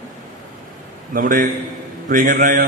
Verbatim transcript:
നമ്മുടെ പ്രിയങ്കരനായ